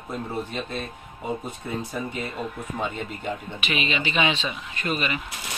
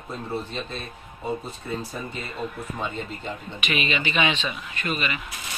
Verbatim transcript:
कोई एम्ब्रोसिया के और कुछ क्रिम्सन के और कुछ मारिया बी के आर्टिकल। ठीक है, दिखाएं सर, शुरू करें।